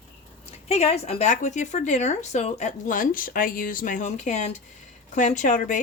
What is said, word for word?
Hey guys, I'm back with you for dinner. So at lunch I used my home canned clam chowder base.